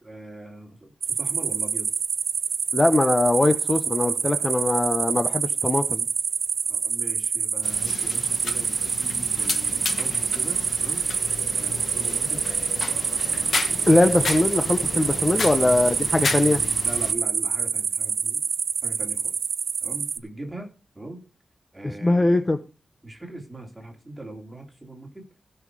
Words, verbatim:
آه، صوص احمر ولا ابيض؟ لا، ما انا وايت صوص، ما انا قلت لك انا ما, ما بحبش الطماطم. آه، ماشي، يبقى هات يا باشا كده، يبقى فيه زي خلطة كده، تمام. آه، حطهم واحد. لا، البشاميل خلطة البشاميل ولا دي حاجة تانية؟ لا لا لا لا، حاجة تانية، حاجة تانية، حاجة تانية خالص. تمام، بتجيبها، تمام. اسمها ايه آه. طب؟ مش فاكر اسمها الصراحة، بس انت لو رحت السوبر ماركت